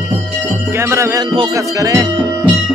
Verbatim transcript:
Cameraman focus करे।